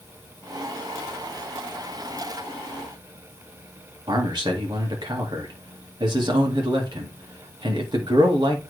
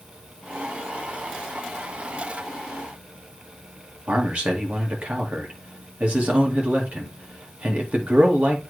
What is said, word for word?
Farmer said he wanted a cow herd, as his own had left him, and if the girl liked